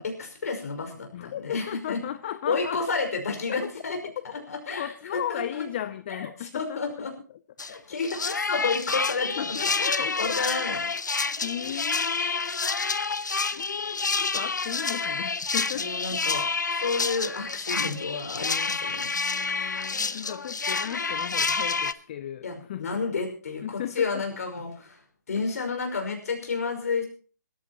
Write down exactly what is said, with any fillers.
エクスプレスのバスだったんで追い越されてた気がついた。こっちの方がいいじゃんみたいな。気がついた追い越されたの。わからない。うん、なんかあっていいですね。なんかそういうアクシデントはありましたね。じゃあプッてあの人の方が早くつける。いやなんでっていう、こっちはなんかもう電車の中めっちゃ気まずい